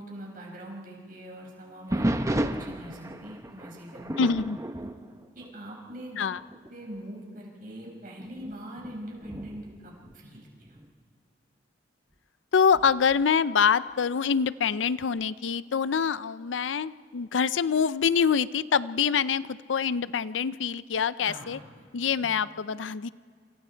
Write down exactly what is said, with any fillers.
तो मैं बैकग्राउंड देखिए और समाप्ति अच्छी कर सकती, मैं सीधे पूछ कि आपने हाँ। दिल्ली से मूव करके पहली बार इंडिपेंडेंट कब फ़ील किया? तो अगर मैं बात करूँ इंडिपेंडेंट होने की तो ना अ, मैं घर से मूव भी नहीं हुई थी तब भी मैंने खुद को इंडिपेंडेंट फ़ील किया कैसे, हाँ, ये मैं आपको बताती